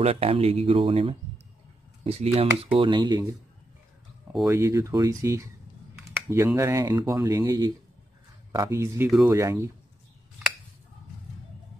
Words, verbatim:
थोड़ा टाइम लेगी ग्रो होने में, इसलिए हम इसको नहीं लेंगे। और ये जो थोड़ी सी यंगर हैं इनको हम लेंगे, ये काफ़ी इजीली ग्रो हो जाएंगी।